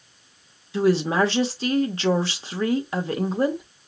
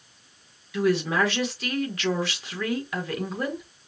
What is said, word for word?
To His Majesty George the Third of England,